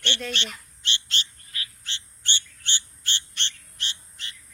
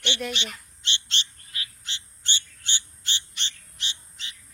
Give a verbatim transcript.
এই দে এই দে